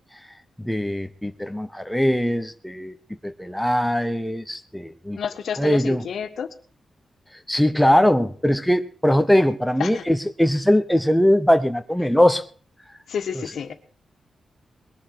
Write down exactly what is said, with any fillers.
de Peter Manjarrés, de Pipe Peláez, de... ¿No escuchaste a Los Inquietos? Sí, claro, pero es que, por eso te digo, para mí ese, ese es, el, es el vallenato meloso. Sí, sí, Entonces, sí, sí.